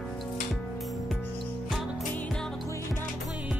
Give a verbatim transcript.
(no speech)